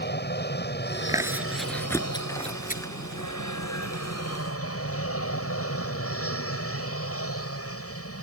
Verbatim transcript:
(no speech)